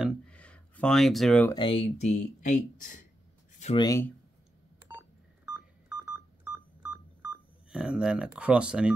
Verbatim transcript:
five zero A D eight three, and then across and